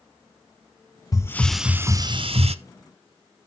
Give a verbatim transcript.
(no speech)